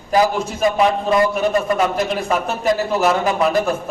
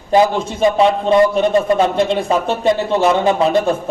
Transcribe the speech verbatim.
त्या गोष्टीचा पाठपुरावा करत असतात, आमच्याकडे सातत्याने तो घराणा मांडत असतात.